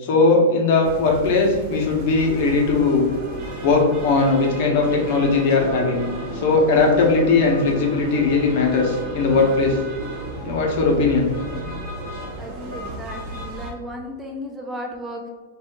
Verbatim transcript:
So in the workplace, we should be ready to work on which kind of technology they are having. So adaptability and flexibility really matters in the workplace. You know, what's your opinion? I think exactly. Like one thing is about work